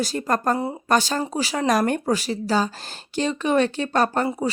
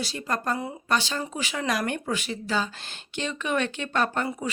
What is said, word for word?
পাপাং পাশাঙ্কুশা নামে প্রসিদ্ধা। কেউ কেউ একে পাপাঙ্কুশ